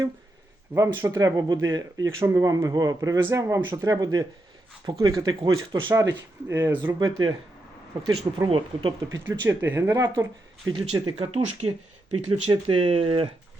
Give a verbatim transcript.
Вам що треба буде, якщо ми вам його привеземо, вам що треба буде покликати когось, хто шарить, зробити фактично проводку. Тобто підключити генератор, підключити катушки, підключити